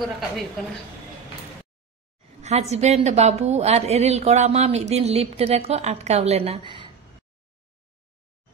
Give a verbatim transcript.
husband बाबू और aryl कोड़ा मा मिद दिन लिफ्ट रे को अटकाव लेना